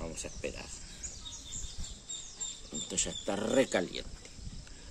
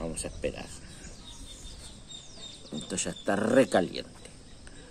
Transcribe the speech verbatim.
Vamos a esperar. Esto ya está recaliente.